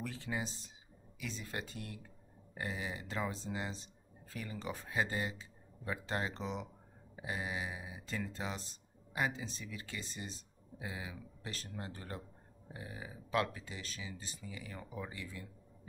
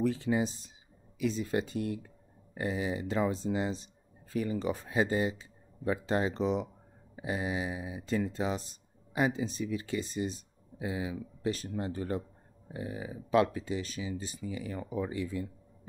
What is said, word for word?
weakness, easy fatigue, uh, drowsiness, feeling of headache, vertigo, uh, tinnitus, and in severe cases, um, patient might develop uh, palpitation, dyspnea, or even